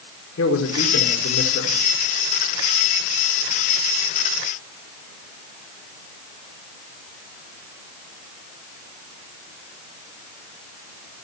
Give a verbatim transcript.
Here was a deepening of the mystery.